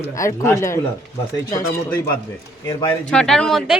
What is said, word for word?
আর cooler, বাস এই ছটার মধ্যেই বাঁধবে, এর বাইরে ছটার মধ্যে